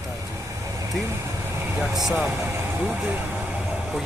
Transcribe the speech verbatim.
тим, як саме люди